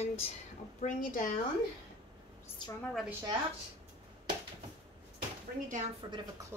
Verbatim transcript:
And I'll bring you down, just throw my rubbish out, bring you down for a bit of a close.